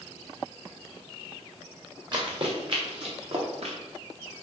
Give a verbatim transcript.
(no speech)